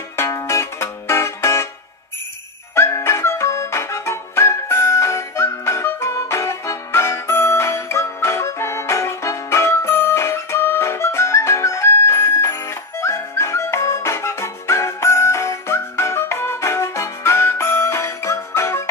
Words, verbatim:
(no speech)